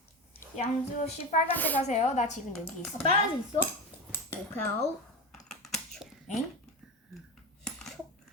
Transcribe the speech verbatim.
양주 씨 빨간색 하세요. 나 지금 여기 있어. 어, 빨간색 있어? 오케이. 엥?